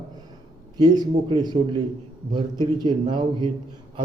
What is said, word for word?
केस मोकळे सोडले, भरतरीचे नाव घेत